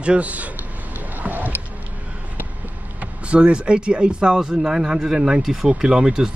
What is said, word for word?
Just so there's eighty-eight thousand nine hundred ninety-four kilometers